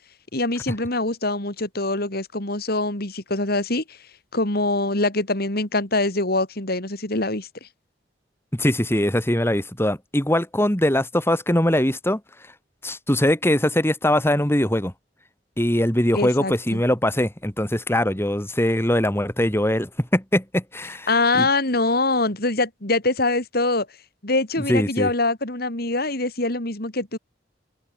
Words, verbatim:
Y a mí siempre me ha gustado mucho todo lo que es como zombies y cosas así, como la que también me encanta es The Walking Dead, no sé si te la viste. Sí, sí, sí, esa sí me la he visto toda. Igual con The Last of Us que no me la he visto, sucede que esa serie está basada en un videojuego. Y el videojuego pues sí Exacto. me lo pasé. Entonces, claro, yo sé lo de la muerte de Joel. Y Ah, no, entonces ya, ya te sabes todo. De hecho, mira sí, que yo sí. hablaba con una amiga y decía lo mismo que tú.